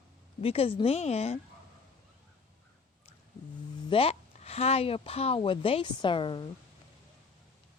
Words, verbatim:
Because then that higher power they serve